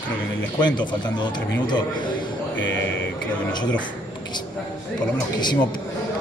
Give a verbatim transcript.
Creo que en el descuento, faltando dos o tres minutos, eh, creo que nosotros por lo menos quisimos